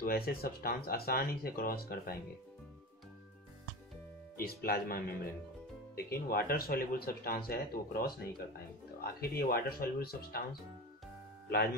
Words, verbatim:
तो ऐसे सब्सटेंस आसानी से क्रॉस कर पाएंगे इस प्लाज्मा मेम्ब्रेन को, लेकिन वाटर सॉल्युबल सब्सटेंस है तो वो क्रॉस नहीं कर पाएंगे। तो आखिर ये वाटर सॉल्युबल सब्सटेंस प्लाज्मा